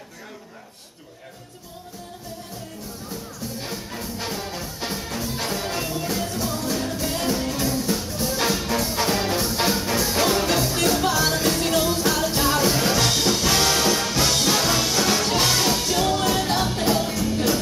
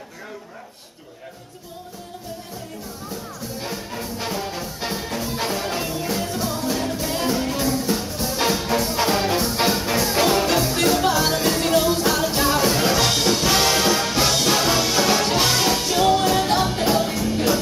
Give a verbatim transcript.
(no speech)